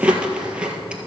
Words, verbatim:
(no speech)